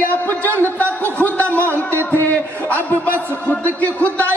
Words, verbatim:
आप जनता को खुदा मानते थे, अब बस खुद की खुदाई